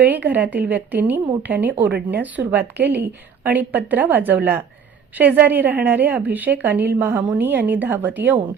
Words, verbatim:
वेळी घरातील व्यक्तींनी मोठ्याने ओरडण्यास सुरुवात केली आणि पत्रा वाजवला. शेजारी राहणारे अभिषेक अनिल महामुनी यांनी धावत येऊन